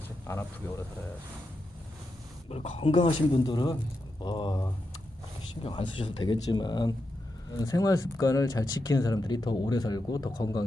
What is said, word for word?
안 아프게 오래 살아야지. 건강하신 분들은 뭐 신경 안 쓰셔도 되겠지만 생활 습관을 잘 지키는 사람들이 더 오래 살고 더 건강